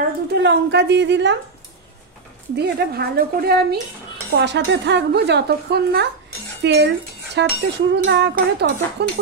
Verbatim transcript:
আর দুটো লঙ্কা দিয়ে দিলাম, দিয়ে এটা ভালো করে আমি কষাতে থাকবো যতক্ষণ না তেল ছাড়তে শুরু না করে, ততক্ষণ